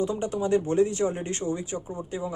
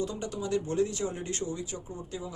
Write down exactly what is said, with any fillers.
প্রথমটা তোমাদের বলে দিয়েছি অলরেডি, সৌভিক চক্রবর্তী এবং